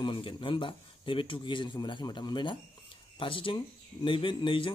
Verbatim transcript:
मोनगोन नङा होनबा नैबे टु के जों मोनाखै माथा मोनबाय ना फारसेथिं नैबे नैजों